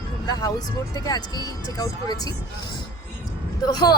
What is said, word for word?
আমরা house boat থেকে আজকেই চেক আউট করেছি। তো